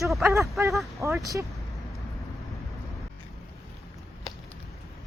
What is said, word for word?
저거 빨리 가, 빨리 가. 옳지.